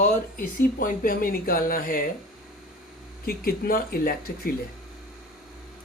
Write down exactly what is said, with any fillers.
और इसी पॉइंट पे हमें निकालना है कि कितना इलेक्ट्रिक फील्ड है।